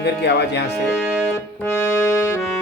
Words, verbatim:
की आवाज यहाँ से